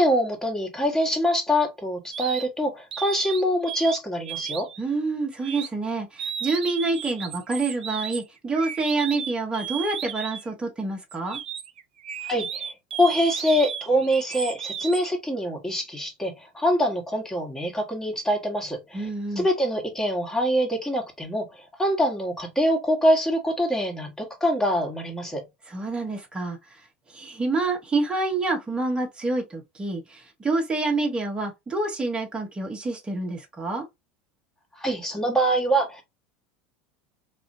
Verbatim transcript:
験をもとに改善しましたと伝えると関心も持ちやすくなりますよ。うーん、そうですね。住民の意見が分かれる場合、行政やメディアはどうやってバランスをとっていますか？はい。公平性、透明性、説明責任を意識して判断の根拠を明確に伝えてます。うんうん。すべての意見を反映できなくても判断の過程を公開することで納得感が生まれます。そうなんですか。ひま批判や不満が強いとき、行政やメディアはどう信頼関係を維持してるんですか？はい。その場合は